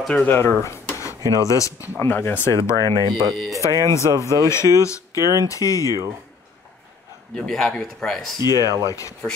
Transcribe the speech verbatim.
out there that are, you know, this, I'm not going to say the brand name, yeah, but yeah, yeah. fans of those yeah. shoes, guarantee you you'll be happy with the price. Yeah, like for